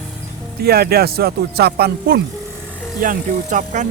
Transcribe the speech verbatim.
Tiada suatu ucapan pun yang diucapkan